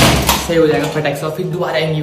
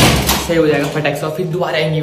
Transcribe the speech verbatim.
सही हो जाएगा फटाक से। और फिर दोबारा